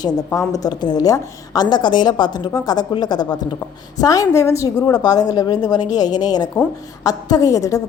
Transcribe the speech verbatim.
அந்த பாம்பு துரத்துனது இல்லையா, அந்த கதையில் பார்த்துட்டு இருக்கோம். கதைக்குள்ளே கதை பார்த்துட்டு இருக்கோம். சாயம் தேவன் ஸ்ரீ குருவோட பாதங்களில் விழுந்து வணங்கி, ஐயனே எனக்கும் அத்தகைய திட